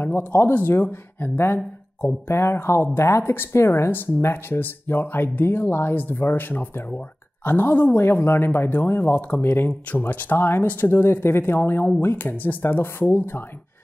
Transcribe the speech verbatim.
and what others do, and then compare how that experience matches your idealized version of their work. Another way of learning by doing without committing too much time is to do the activity only on weekends instead of full time.